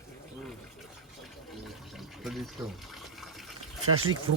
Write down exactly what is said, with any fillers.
Tradition. Шашлик